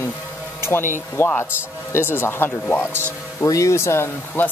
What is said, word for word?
twenty watts. This is one hundred watts. We're using less